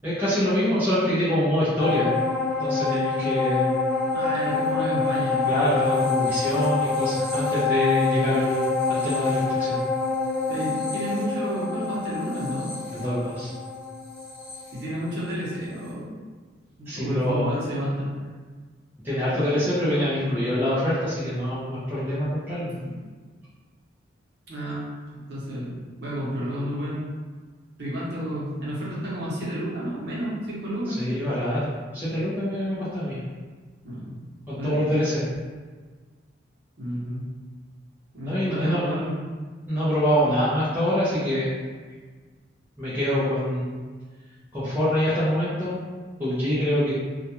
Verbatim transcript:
Es casi lo mismo, solo que tiene como modo historia. Entonces tenés que, Ah, era como una campaña. claro, te dan como misión y cosas antes de llegar al, al tema de la infección. Eh, tiene mucho Ghostbuster uno, ¿no? El dos. Y tiene muchos D L C, o, Sí, o fue pero avance bastante. tiene harto D L C, pero viene incluido en la oferta, así que no, no es problema comprarlo. Ah, entonces voy a comprarlo cuando pueda. ¿Y cuánto? En oferta está como a siete lucas, ¿no? Menos, cinco lucas. Sí, barato. siete lucas me, me cuesta a mí, Ah, con todos los baratito. D L C. Ujú. No, y no, no, no- Bueno, no he probado nada más hasta ahora, así que me quedo con, con Fortnite hasta el momento. P U B G creo que